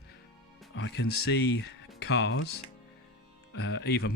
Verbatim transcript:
I can see cars, uh, either